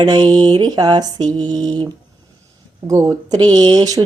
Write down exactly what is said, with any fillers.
गणैर्हासि गोत्रेषु